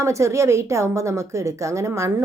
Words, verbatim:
ചെറിയ വെയിറ്റ് ആകുമ്പോൾ നമുക്ക് എടുക്കാം. അങ്ങനെ മണ്ണ്